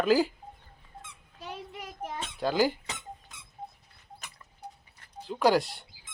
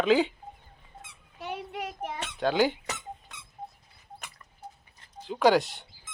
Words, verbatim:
Charlie? Charlie? શું કરીશ?